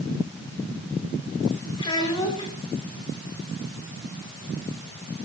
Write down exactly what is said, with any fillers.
Hello.